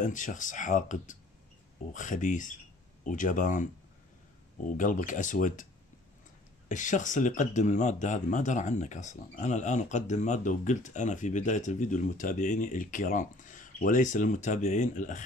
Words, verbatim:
أنت شخص حاقد وخبيث وجبان وقلبك أسود. الشخص اللي قدم المادة هذه ما درى عنك أصلا. أنا الآن أقدم مادة، وقلت أنا في بداية الفيديو للمتابعين الكرام وليس للمتابعين الأخير.